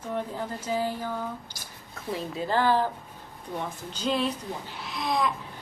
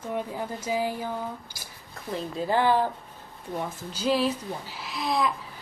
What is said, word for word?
store the other day, y'all. Cleaned it up. Threw on some jeans, threw on a hat.